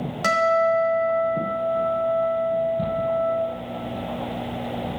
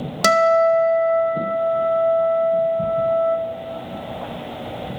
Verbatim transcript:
(no speech)